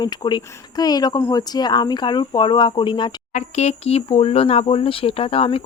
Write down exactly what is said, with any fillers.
Comment করে। তো এরকম হচ্ছে, আমি কারোর পরোয়া করি না, আর কে কি বললো না বললো সেটা তো আমি